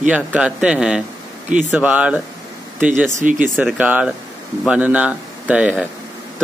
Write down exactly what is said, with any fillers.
यह कहते हैं कि इस बार तेजस्वी की सरकार बनना तय है।